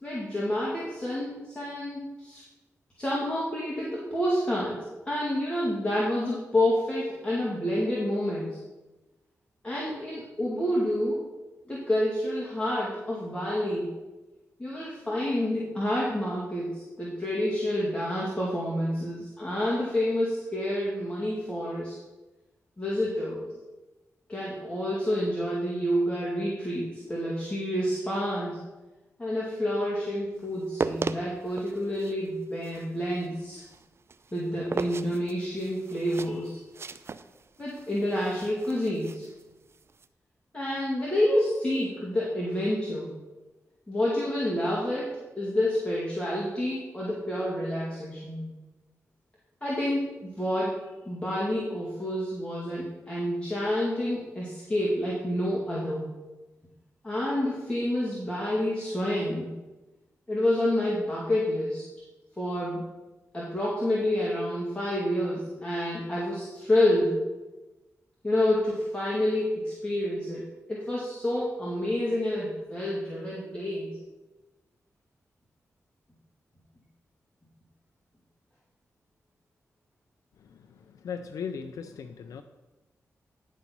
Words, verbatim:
where dramatic sunsets somehow created the postcards. And you know, that was a perfect and a blended moments. And in Ubud, the cultural heart of Bali, you will find the art markets, the traditional dance performances, and the famous scared money forest. Visitors can also enjoy the yoga retreats, the luxurious spas, and a flourishing food scene that particularly be- blends with the Indonesian flavors with international cuisines. And whether you seek the adventure, what you will love it is the spirituality or the pure relaxation. I think what Bali offers was an enchanting escape like no other. And the famous Bali swing, it was on my bucket list for approximately around five years, and I was thrilled, you know, to finally experience it. It was so amazing and a well driven place. That's really interesting to know.